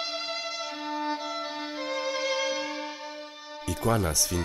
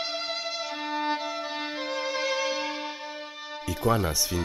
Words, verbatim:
Icoana Sfintei